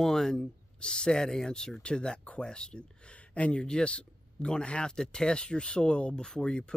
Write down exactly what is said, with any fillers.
one set answer to that question, and you're just going to have to test your soil before you put